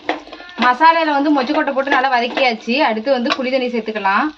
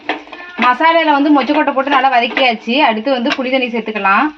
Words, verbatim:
மசாலையில் வந்து மொச்சக்கொட்டை போட்டு நல்லா வதக்கியாச்சு. அடுத்து வந்து புளி தண்ணி சேர்த்துக்கலாம்.